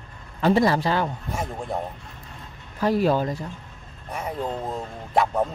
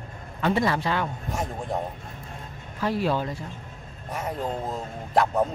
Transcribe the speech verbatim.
Anh tính làm sao? Phá vô cái giò. Phá vô giò là sao? Phá vô chọc ổng